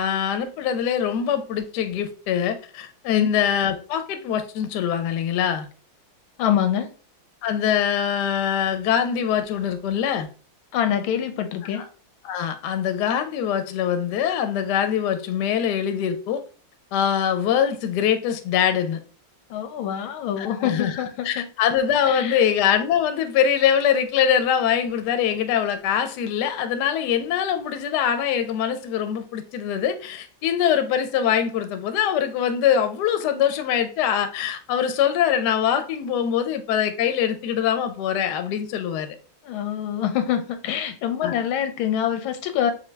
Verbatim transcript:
அ அனுப்புனதிலே ரொம்ப புடிச்ச கிஃப்ட்டு, இந்த பாக்கெட் வாட்ச்ன்னு சொல்லுவாங்க இல்லைங்களா? ஆமாங்க. அந்த காந்தி வாட்ச் ஒண்ணு இருக்கும்ல? ஆ நான் கேள்விப்பட்டுருக்கேன். ஆ அந்த காந்தி வாட்ச்ல வந்து அந்த காந்தி வாட்ச் மேல எழுதியிருக்கும். ஆ வேர்ல்ட்ஸ் கிரேட்டஸ்ட் டாடுன்னு. ஓ! வாவ்! அதுதான் வந்து எங்க அண்ணன் வந்து பெரிய லெவல்ல ரெக்லைனர்லாம் வாங்கி குடுத்தாரு. என்கிட்ட அவ்வளோ காசு இல்ல. அதனால என்னால முடிஞ்சது ஆனா எனக்கு மனசுக்கு ரொம்ப பிடிச்சிருந்தது. இந்த ஒரு பரிச வாங்கி குடுத்தபோது, அவருக்கு வந்து அவ்ளோ சந்தோஷமாயிடுச்சு. அ அவரு சொல்றாரு, "நான் வாக்கிங் போம்போது இப்ப அத கையில எடுத்துக்கிட்டு தாம்மா போறேன்" அப்படின்னு சொல்லுவாரு. ஓ! ரொம்ப நல்லா இருக்குங்க. அவர் ஃபர்ஸ்ட்டு கொ